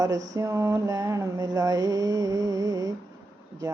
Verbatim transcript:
ਸਿਉ ਲੈਣ ਮਿਲਾਏ।